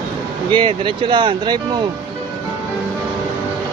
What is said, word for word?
Sige, diretso lang. Drive mo.